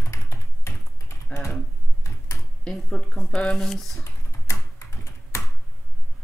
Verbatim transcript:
um, input components.